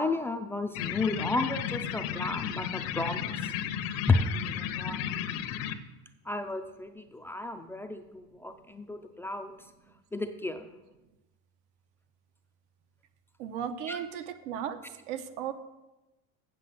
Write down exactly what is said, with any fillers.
Failure was no longer just a plan but a promise. I was ready to, I am ready to walk into the clouds with a care. Walking into the clouds is all